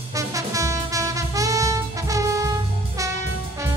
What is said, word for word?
(no speech)